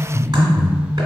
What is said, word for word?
(no speech)